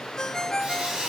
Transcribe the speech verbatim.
(no speech)